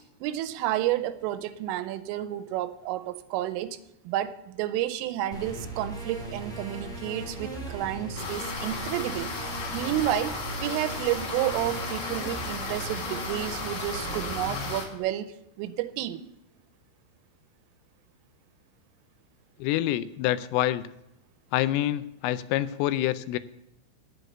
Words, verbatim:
We just hired a project manager who dropped out of college, but the way she handles conflict and communicates with clients is incredible. Meanwhile, we have let go of people with impressive degrees who just could not work well with the team. Really, that's wild. I mean, I spent four years getting